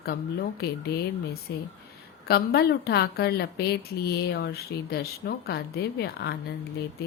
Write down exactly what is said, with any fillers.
कंबलों के ढेर में से कंबल उठाकर लपेट लिए और श्री दर्शनों का दिव्य आनंद लेते